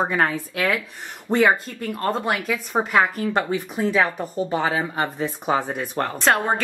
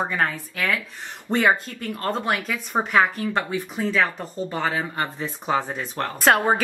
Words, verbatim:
organize it. We are keeping all the blankets for packing, but we've cleaned out the whole bottom of this closet as well. So we're